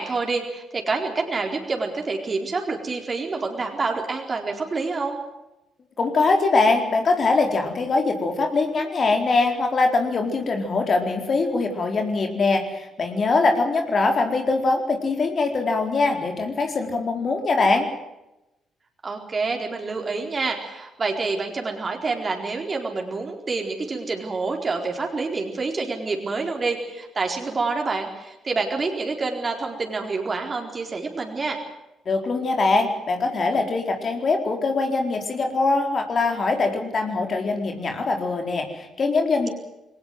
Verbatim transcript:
Thôi đi, thì có những cách nào giúp cho mình có thể kiểm soát được chi phí mà vẫn đảm bảo được an toàn về pháp lý không? Cũng có chứ bạn, bạn có thể là chọn cái gói dịch vụ pháp lý ngắn hạn nè, hoặc là tận dụng chương trình hỗ trợ miễn phí của Hiệp hội Doanh nghiệp nè. Bạn nhớ là thống nhất rõ phạm vi tư vấn và chi phí ngay từ đầu nha, để tránh phát sinh không mong muốn nha bạn. OK, để mình lưu ý nha. Vậy thì bạn cho mình hỏi thêm là nếu như mà mình muốn tìm những cái chương trình hỗ trợ về pháp lý miễn phí cho doanh nghiệp mới luôn đi, tại Singapore đó bạn, thì bạn có biết những cái kênh, a, thông tin nào hiệu quả không? Chia sẻ giúp mình nha. Được luôn nha bạn, bạn có thể là truy cập trang web của cơ quan doanh nghiệp Singapore, hoặc là hỏi tại trung tâm hỗ trợ doanh nghiệp nhỏ và vừa nè, cái nhóm doanh nghiệp